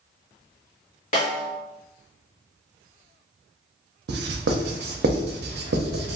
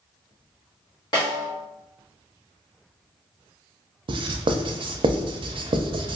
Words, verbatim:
(no speech)